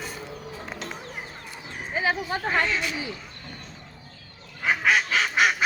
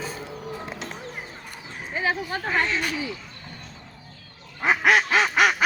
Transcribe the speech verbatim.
এই দেখো কত হাসি